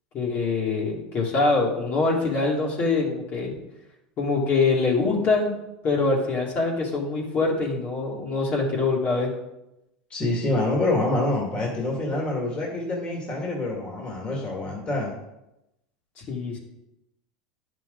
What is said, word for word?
que, que, o sea, uno al final, no sé, como que, como que le gustan, pero al final saben que son muy fuertes y no, uno se las quiere volver a ver. Sí, sí, mano, pero ah, mano, para destino final, mano. O sea que ahí también hay sangre, pero ah, mano, eso aguanta. Sí,